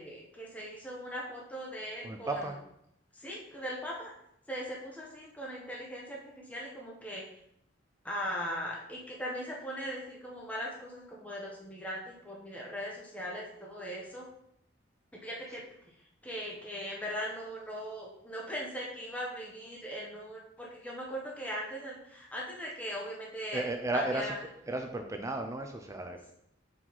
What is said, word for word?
eh, que se hizo una foto de él con el con, Papa. Sí, del Papa. Se, se puso así con inteligencia artificial y como que... Ah, y que también se pone a decir como malas cosas como de los inmigrantes por redes sociales y todo eso. Y fíjate que, que, que en verdad no, no, no pensé que iba a vivir en un... Porque yo me acuerdo que antes, antes de que obviamente... Era, era, era, super, era super penado, ¿no? Eso, o sea...